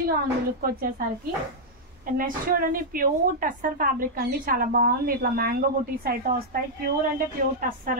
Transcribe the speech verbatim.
ఉంది లుక్ వచ్చేసరికి. నెక్స్ట్ చూడండి ప్యూర్ టస్సర్ ఫ్యాబ్రిక్ అండి, చాలా బాగుంది. ఇట్లా మ్యాంగో బూటీస్ అయితే వస్తాయి. ప్యూర్ అంటే ప్యూర్ టస్సర్